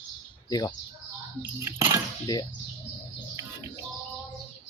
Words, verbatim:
Di ko. Di.